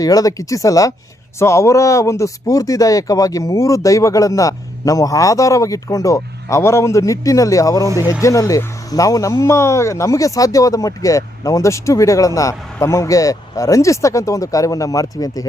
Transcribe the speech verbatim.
ಹೇಳೋದಕ್ಕೆ ಇಚ್ಛಿಸಲ್ಲ. ಸೊ ಅವರ ಒಂದು ಸ್ಫೂರ್ತಿದಾಯಕವಾಗಿ ಮೂರು ದೈವಗಳನ್ನು ನಾವು ಆಧಾರವಾಗಿ ಇಟ್ಕೊಂಡು ಅವರ ಒಂದು ನಿಟ್ಟಿನಲ್ಲಿ ಅವರ ಒಂದು ಹೆಜ್ಜೆನಲ್ಲಿ ನಾವು ನಮ್ಮ ನಮಗೆ ಸಾಧ್ಯವಾದ ಮಟ್ಟಿಗೆ ನಾವು ಒಂದಷ್ಟು ವಿಡಿಯೋಗಳನ್ನು ತಮಗೆ ರಂಜಿಸ್ತಕ್ಕಂಥ ಒಂದು ಕಾರ್ಯವನ್ನು ಮಾಡ್ತೀವಿ ಅಂತ ಹೇಳಿ